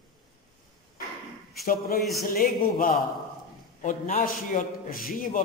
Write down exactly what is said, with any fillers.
что произлегува od našijot život